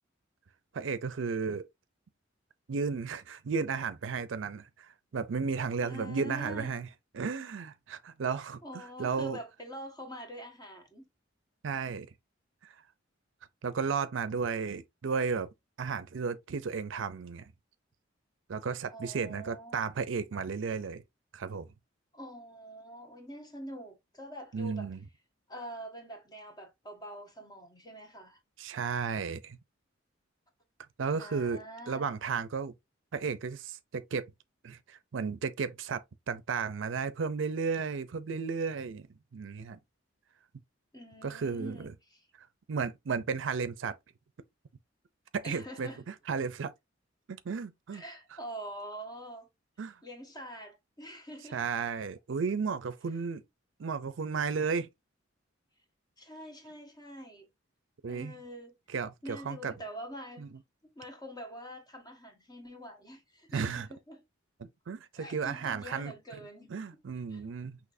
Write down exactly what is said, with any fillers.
พระเอกก็คือยื่นยื่นอาหารไปให้ตอนนั้นแบบไม่มีทางเลือกอ่แบบยื่นอาหารไปาให้แล้วอ๋อแล้วคือแบบไปล่อเข้ามาด้วยอาหารใช่แล้วก็รอดมาด้วยด้วยแบบอาหารที่ตัวที่ตัวเองทำอย่างเงี้ยแล้วก็สัตอ๋ว์พิเศษนั้นก็อตามพระเอกมาเรื่อยๆเลยครับผมอ๋อโอ้ยน่าสนุกก็แบบอืมดูแบบเออเป็นแบบแนวแบบเบาๆสมองใช่ไหมคะใช่แล้วก็อ่คือาระหว่างทางก็พระเอกก็จะเก็บเหมือนจะเก็บสัตว์ต่างๆมาได้เพิ่มเรื่อยๆเพิ่มเรื่อยๆอย่างนี้ฮะ อืก็คือม เหมือนเหมือนเป็นฮาเลมสัตว์พระเอกเป็น ฮาเลมสัตว์อ๋อเลี้ยงสัตว์ ใช่อุ้ยเหมาะกับคุณเหมาะกับคุณไมค์เลยใช่ใช่ใช่เอออุ้ยเกี่ยวเกี่ยน่าดูวข้องกับแต่ว่ามาอืม มาคงแบบว่าทำอาหารให้ไม่ไหว สกิลอา มันหารขั้นยากเหลือเกิน อืม